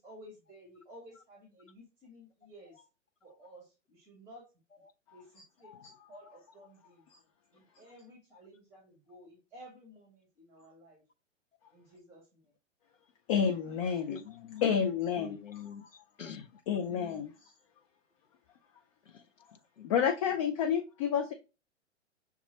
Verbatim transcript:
always there. He always having a listening ears for us. We should not hesitate to call upon him in every challenge that we go, in every moment in our life. In Jesus' name. Amen. Amen. Amen. Brother Kevin, can you give us a